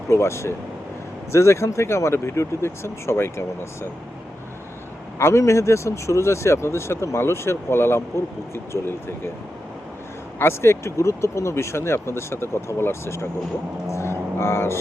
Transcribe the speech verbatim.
প্রবাসে, যে যেখান থেকে আমার ভিডিওটি দেখছেন সবাই কেমন আছেন? আমি মেহেদি হাসান সুরজ আছি আপনাদের সাথে মালয়েশিয়ার কুয়ালালামপুর বুকিত জলিল থেকে। আজকে একটি গুরুত্বপূর্ণ বিষয় নিয়ে আপনাদের সাথে কথা বলার চেষ্টা করব। আর